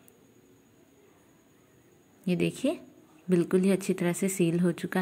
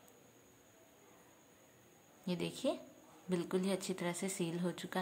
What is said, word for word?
ये देखिए बिल्कुल ही अच्छी तरह से सील हो चुका